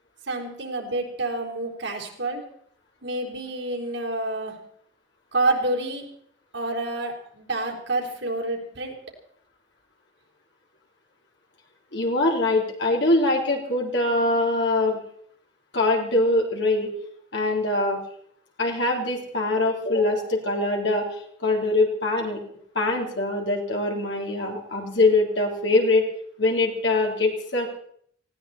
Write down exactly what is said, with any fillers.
Something a bit uh, more casual, maybe in uh, corduroy or a darker floral print. You are right. I do like a good uh, corduroy, and uh, I have this pair of lust-colored uh, corduroy pan- pants uh, that are my uh, absolute uh, favorite when it uh, gets uh,